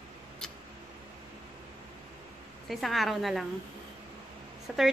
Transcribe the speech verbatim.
Sa isang araw na lang. Sa thirty